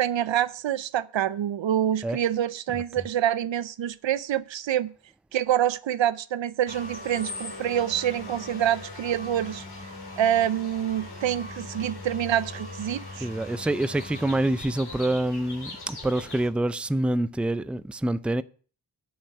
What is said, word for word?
bem a raça, está caro. Os é? criadores estão a exagerar imenso nos preços. Eu percebo que agora os cuidados também sejam diferentes, porque para eles serem considerados criadores um, têm que seguir determinados requisitos. Eu sei, eu sei que fica mais difícil para, para os criadores se, manter, se manterem